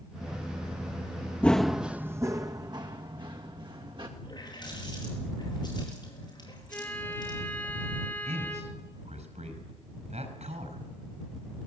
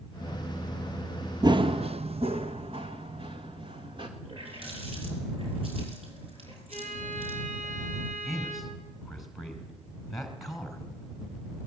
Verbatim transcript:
Amos, Chris breathed. That car.